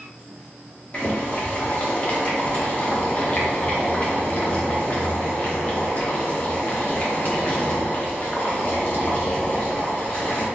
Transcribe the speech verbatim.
(no speech)